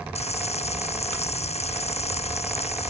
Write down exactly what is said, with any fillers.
(no speech)